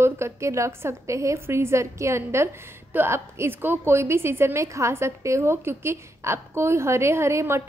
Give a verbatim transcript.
Store करके रख सकते हैं फ्रीज़र के अंदर। तो आप इसको कोई भी सीज़न में खा सकते हो, क्योंकि आपको हरे हरे मटर